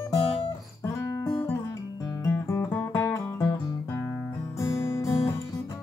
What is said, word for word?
(no speech)